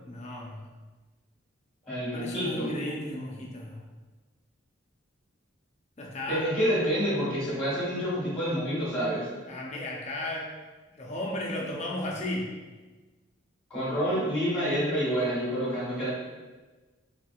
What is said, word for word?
No. ¿Cuáles son los mojito. ingredientes de mojito? Ya Es, es está. que depende, porque se puede hacer muchos tipos de mojitos, ¿sabes? A mí- acá los hombres lo tomamos así. Con ron, lima, elpa y bueno, yo colocando que